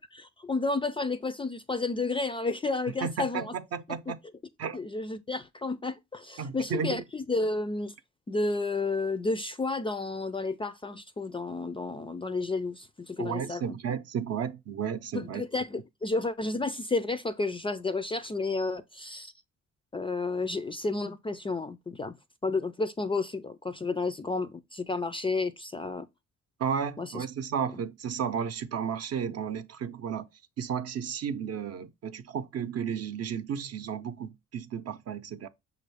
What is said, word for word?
On me demande pas de faire une équation du troisième degré, hein, avec avec un savon, hein. Je je gère quand même. Mais je trouve qu'il y a plus de, de, de choix dans, dans les parfums, je trouve, dans, dans, dans les gels douces plutôt que dans les Ouais, c'est savons. vrai, c'est correct. Ouais, c'est Pe- vrai. Peut-être, je, enfin, je sais pas si c'est vrai, il faut que je fasse des recherches, mais euh, euh, j'ai- c'est mon impression en tout cas. Enfin, de- en tout cas, ce qu'on voit aussi dans- quand je vais dans les grands supermarchés et tout ça, Ouais, moi c'est ouais, c'est ça en fait. C'est ça, dans les supermarchés, dans les trucs, voilà, qui sont accessibles, euh, bah, tu trouves que, que les, les gels douces, ils ont beaucoup plus de parfum, et cetera.